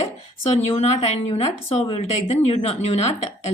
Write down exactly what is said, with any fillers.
So nu naught and nu naught. So we will take the nu naught.